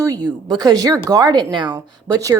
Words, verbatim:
you because you're guarded now, but you're